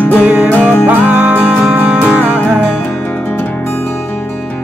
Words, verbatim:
way up high.